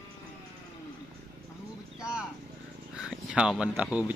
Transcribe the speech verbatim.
Tahu pecah. Zaman tahu